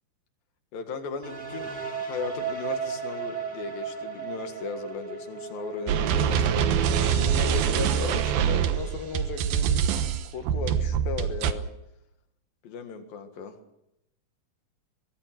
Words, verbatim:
Ya kanka ben de bütün hayatım üniversite sınavı diye geçti. Bir üniversiteye hazırlanacaksın. Bu sınavlara yönelik. Ondan sonra ne olacak diye bir korku var, bir şüphe var ya. Bilemiyorum kanka.